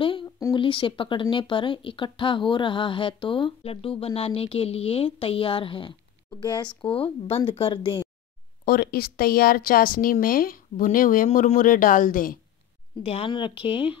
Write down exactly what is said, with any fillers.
उंगली से पकड़ने पर इकट्ठा हो रहा है तो लड्डू बनाने के लिए तैयार है। गैस को बंद कर दें और इस तैयार चाशनी में भुने हुए मुरमुरे डाल दें। ध्यान रखें